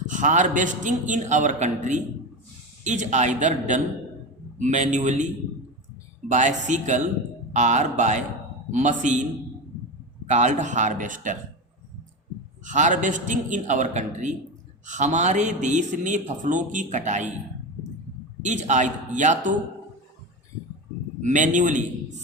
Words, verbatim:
Harvesting in our country is either done manually by sickle or by machine called harvester. Harvesting in our country, हमारे देश में फसलों की कटाई is या तो मैन्युअली